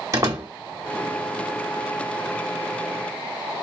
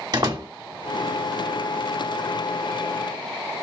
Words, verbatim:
(no speech)